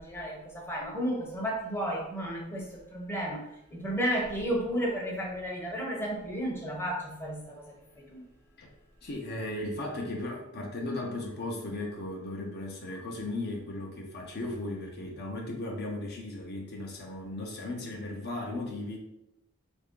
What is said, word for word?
immaginare cosa fai, ma comunque sono fatti tuoi, ma non è questo il problema. Il problema è che io pure vorrei farmi una vita, però per esempio io non ce la faccio a fare questa cosa che fai tu. Sì, eh, il fatto è che però, partendo dal presupposto che ecco, dovrebbero essere cose mie quello che faccio io fuori, perché dal momento in cui abbiamo deciso che io e te non siamo, non siamo insieme per vari motivi,